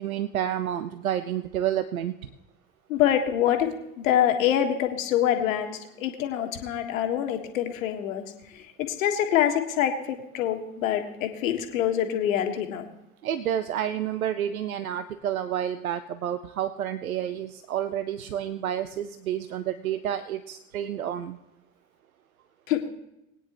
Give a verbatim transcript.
remain paramount, guiding the development. But what if the A I becomes so advanced it can outsmart our own ethical frameworks? It's just a classic scientific trope, but it feels closer to reality now. It does. I remember reading an article a while back about how current A I is already showing biases based on the data it's trained on.